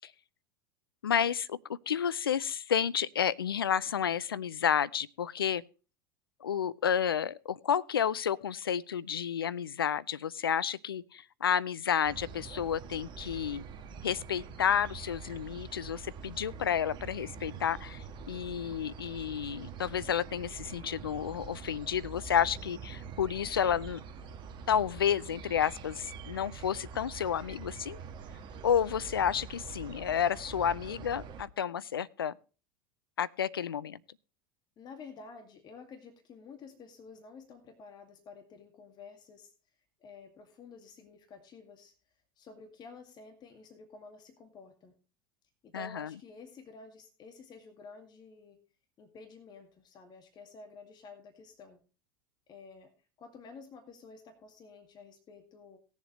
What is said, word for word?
Mas o o que você sente, eh, em relação a essa amizade? Porque o hã, o qual que é o seu conceito de amizade? Você acha que a amizade, a pessoa tem que respeitar os seus limites, você pediu para ela para respeitar e e talvez ela tenha se sentido o ofendido, você acha que por isso ela n talvez, entre aspas, não fosse tão seu amigo assim? Ou você acha que sim, era sua amiga até uma certa até aquele momento? Na verdade, eu acredito que muitas pessoas não estão preparadas para terem conversas, eh, profundas e significativas sobre o que elas sentem e sobre como elas se comportam. Então eu acho Aham. que esse grande esse seja o grande impedimento, sabe, acho que essa é a grande chave da questão. Eh, quanto menos uma pessoa está consciente a respeito